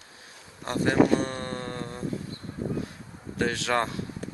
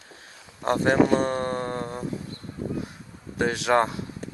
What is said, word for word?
Avem uh, deja